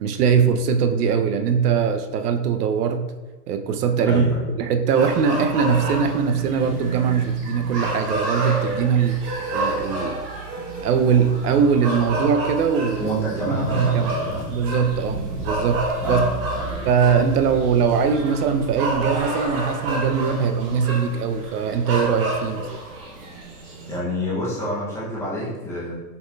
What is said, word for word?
مش لاقي فرصتك دي قوي، لان انت اشتغلت ودورت الكورسات تقريبا في ايوه. كل حته. واحنا احنا نفسنا احنا نفسنا برضو الجامعه مش بتدينا كل حاجه، هي برضو بتدينا ال... ال... اول اول الموضوع كده و... معظم الجامعات اه. بالظبط اه بالظبط. بس فانت لو لو عايز مثلا في اي مجال، مثلا انا حاسس ان مجال الويب هيبقى مناسب ليك قوي، فانت ايه رايك فيه مثلا؟ يعني بص، هو انا مش هكذب عليك،